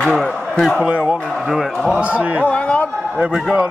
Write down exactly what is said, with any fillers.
Do it. People here wanting to do it. They want to see it. Oh, hang on. Here we go.